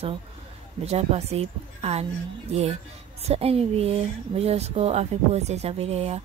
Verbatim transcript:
So I drop asleep and yeah. So anyway, we just go have to post this video